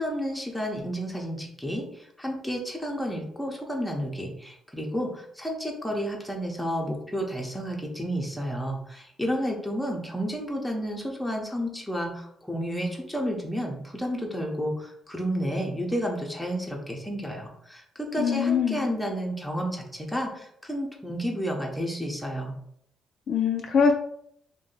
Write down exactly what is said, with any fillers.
없는 시간 인증사진 찍기, 함께 책 한 권 읽고 소감 나누기, 그리고 산책거리 합산해서 목표 달성하기 등이 있어요. 이런 활동은 경쟁보다는 소소한 성취와 공유에 초점을 두면 부담도 덜고 그룹 내 유대감도 자연스럽게 생겨요. 끝까지 함께 음. 한다는 경험 자체가 큰 동기부여가 될 수 있어요. 음 그럴